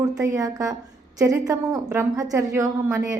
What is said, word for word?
పూర్తయ్యాక చరితము బ్రహ్మచర్యోహం అనే